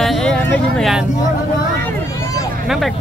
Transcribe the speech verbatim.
Em mới nhìn mày anh. Mang bạc